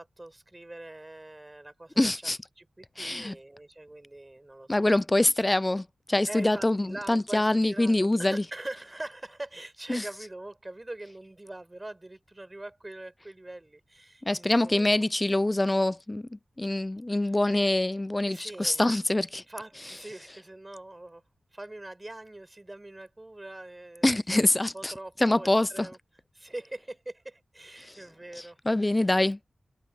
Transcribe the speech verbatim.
fatto scrivere la cosa a ChatGPT, e cioè quindi non lo Ma so. quello è un po' estremo. ceh hai Eh studiato, infatti mhmm, là un po' tanti anni, quindi esagerato. usali. ceh capito, mo' ho capito che non ti va, però addirittura arrivà a quei a quei livelli, Eh, speriamo che i insomma. medici lo usano, mhmm, in in buone in buone Sì, circostanze perché infatti sì, perché sennò fammi una diagnosi, dammi una cura, è un po' Esatto, siamo a troppo posto. estremo. Sì, è vero. Va bene dai.